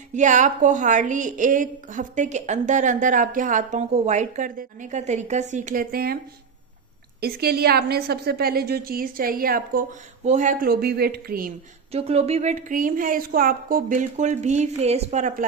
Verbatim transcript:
ये आपको हार्डली एक हफ्ते के अंदर अंदर आपके हाथ पांव को वाइट कर देने का तरीका सीख लेते हैं। इसके लिए आपने सबसे पहले जो चीज चाहिए आपको वो है क्लोबीवेट क्रीम। जो क्लोबीवेट क्रीम है इसको आपको बिल्कुल भी फेस पर अप्लाई